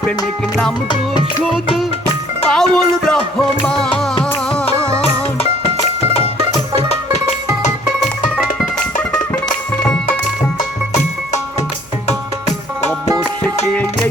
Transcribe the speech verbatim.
প্রেমিক নাম তো শুধু বাউল রহমান। অবশেষে